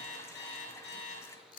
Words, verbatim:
(no speech)